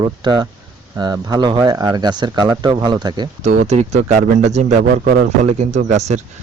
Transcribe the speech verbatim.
গ্রোথটা ভালো হয় আর গাছের কালারটাও ভালো থাকে। তো অতিরিক্ত কার্বেন্ডাজিম ব্যবহার করার ফলে কিন্তু গাছের